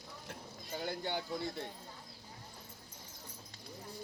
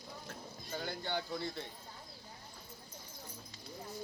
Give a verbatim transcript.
सगळ्यांच्या आठवणीत आहे.